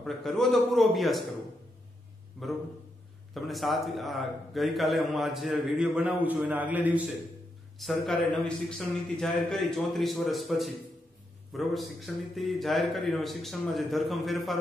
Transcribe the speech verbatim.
આપણે કરવો તો પૂરો અભ્યાસ કરવો, બરોબર. તમને સાત ગઈકાલે હું આજે વિડીયો બનાવું છું એના આગલે દિવસે સરકારે નવી શિક્ષણ નીતિ જાહેર કરી ચોત્રીસ વર્ષ પછી, બરોબર. શિક્ષણ નીતિ જાહેર કરી શિક્ષણમાં જે ધરખમ ફેરફાર